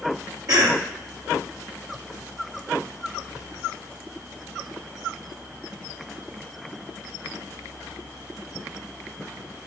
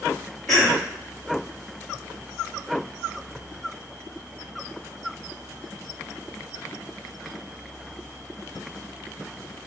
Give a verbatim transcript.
(no speech)